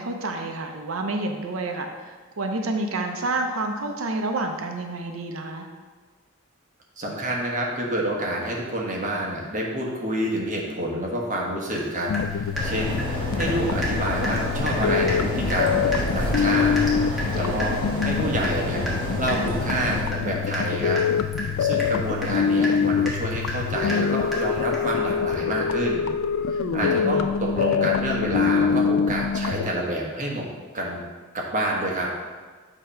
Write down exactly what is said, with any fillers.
เข้าใจค่ะหรือว่าไม่เห็นด้วยค่ะควรที่จะมีการสร้างความเข้าใจระหว่างกันยังไงดีล่ะสำคัญนะครับคือเปิดโอกาสให้ทุกคนในบ้านน่ะได้พูดคุยถึงเหตุผลแล้วก็ความรู้สึกครับเช่นให้ลูกอธิบายว่าชอบอะไรในพฤติกรรมต่างชาติแล้วก็ให้ผู้ใหญ่เนี่ยเล่าคุณค่าของแบบไทยครับซึ่งกระบวนการนี้มันช่วยให้เข้าใจแล้วก็ยอมรับความหลากหลายมากขึ้นอาจจะต้องตกลงกันเรื่องเวลาแล้วก็โอกาสใช้แต่ละแบบให้เหมาะกันกับบ้านด้วยครับ